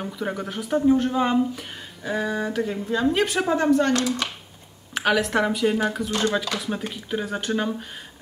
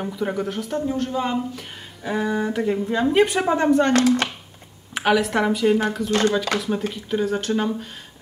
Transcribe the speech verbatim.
którego też ostatnio używałam. E, tak jak mówiłam, nie przepadam za nim, ale staram się jednak zużywać kosmetyki, które zaczynam